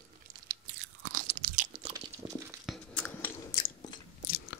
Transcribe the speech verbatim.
(no speech)